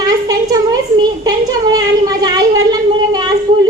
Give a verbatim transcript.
आज त्यांच्यामुळेच मी त्यांच्यामुळे आणि माझ्या आई वडिलांमुळे मी आज